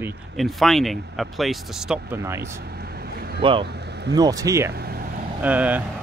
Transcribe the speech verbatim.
in finding a place to stop the night. Well, not here. Uh,